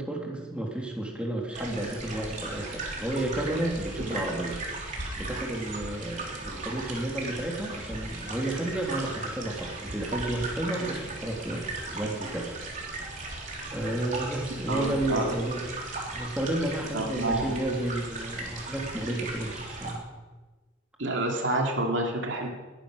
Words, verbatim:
فركس ما فيش مشكلة، ما فيش حد هتاخد وقت في الآخر، هو هي كاميرا بتشوف العربية، بتاخد ال الخريطة النمر بتاعتها عشان وهي خارجة تعرف تحسبها صح، إذا كانت محسبة خلاص بس كده. هو ده اللي استخدمنا بقى ماشين لازم رسم مريضة كده. لا بس عاش والله، فكرة حلوة.